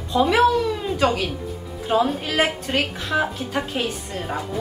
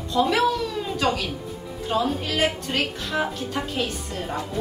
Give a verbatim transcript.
범용적인 그런 일렉트릭 기타 케이스라고